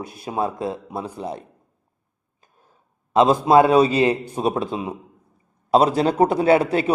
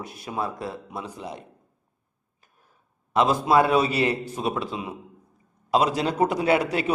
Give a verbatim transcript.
ശിഷ്യന്മാർക്ക് മനസ്സിലായി. അപസ്മാര രോഗിയെ സുഖപ്പെടുത്തുന്നു. അവർ ജനക്കൂട്ടത്തിന്റെ അടുത്തേക്ക്